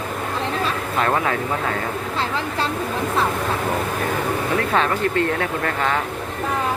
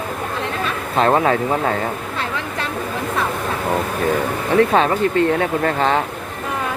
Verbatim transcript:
อะไรนะคะขายวันไหนถึงวันไหนครับขายวันจันทร์ถึงวันเสาร์ค่ะโอเคอันนี้ขายมากี่ปีแล้วเนี่ยคุณแม่ค้า